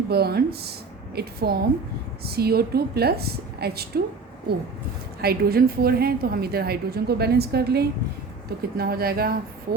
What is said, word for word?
burns, it form C O to plus H to O. Hydrogen four है तो हम इधर हाइड्रोजन को बैलेंस कर लें तो कितना हो जाएगा फोर